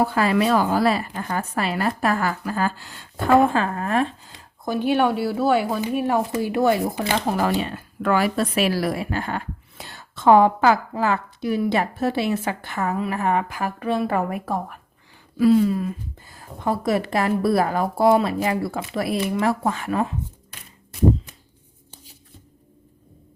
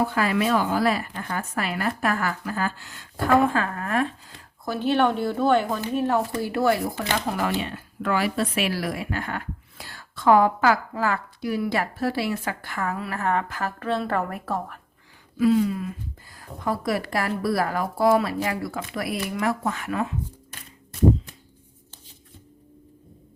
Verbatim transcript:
คลายไม่ออกแล้วแหละนะคะใส่หน้ากากนะคะเข้าหาคนที่เราดีลด้วยคนที่เราคุยด้วยหรือคนรักของเราเนี่ยร้อยเปอร์เซ็นต์เลยนะคะขอปักหลักยืนหยัดเพื่อตัวเองสักครั้งนะคะพักเรื่องเราไว้ก่อนอืมพอเกิดการเบื่อเราก็เหมือนอยากอยู่กับตัวเองมากกว่าเนาะ